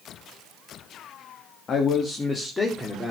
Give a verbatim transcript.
I was mistaken about